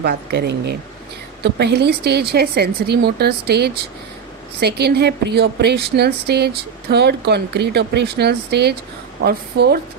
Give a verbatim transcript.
बात करेंगे। तो पहली स्टेज है सेंसरी मोटर स्टेज, सेकेंड है pre operational stage, third concrete operational stage और फोर्थ